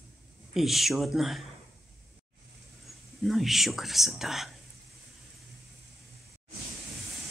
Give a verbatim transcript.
Еще одна. Ну, еще красота.